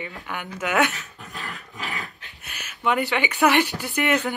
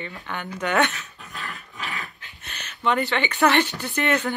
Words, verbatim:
and uh, Marnie's very excited to see us and